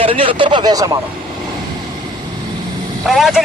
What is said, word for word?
തെരഞ്ഞെടുത്ത പ്രദേശമാണ്. പ്രവാചക